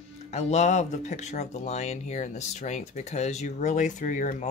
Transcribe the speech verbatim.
I love the picture of the lion here and the strength, because you really, through your emotions,